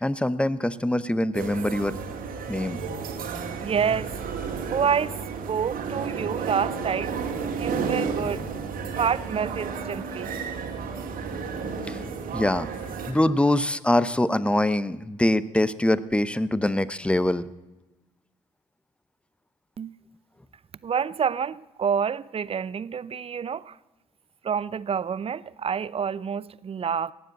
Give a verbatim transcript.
And sometimes customers even remember your name. Yes. Oh, I spoke to you last time. You were good. Heart melt instantly. Yeah, bro, those are so annoying. They test your patience to the next level. Once someone called pretending to be, you know, from the government, I almost laughed.